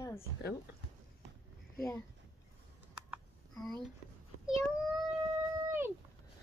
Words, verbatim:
Oh. Yeah. Hi. Yawn!